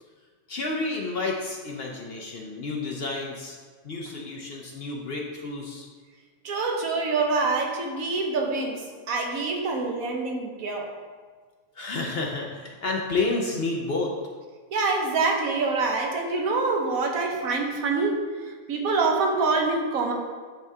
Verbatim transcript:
Theory invites imagination, new designs, new solutions, new breakthroughs. True, true, you're right. You give the wings, I give the landing gear. And planes need both. Yeah, exactly, you're right. And you know what I find funny? People often call me com-